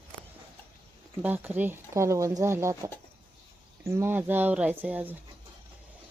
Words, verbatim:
भाकरी कालवण झालं. आता माझं आवरायचं आहे अजून.